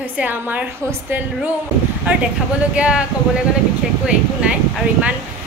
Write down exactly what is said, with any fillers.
হৈছে আমাৰ hostel room আৰু দেখাবলগীয়া ক'বলৈ গ'লে বিশেষকৈ একো নাই আৰু ইমান